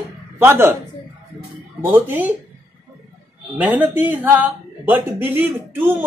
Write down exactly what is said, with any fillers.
father बहुत ही मेहनती था, बट बिलीव टू